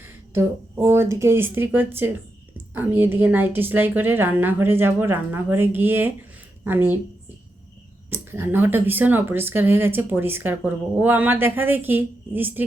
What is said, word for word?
তো ও ওদিকে ইস্ত্রি করছে, আমি এদিকে নাইটি সেলাই করে রান্নাঘরে যাব। রান্নাঘরে গিয়ে আমি রান্নাঘরটা ভীষণ অপরিষ্কার হয়ে গেছে, পরিষ্কার করব। ও আমার দেখা দেখি ইস্ত্রি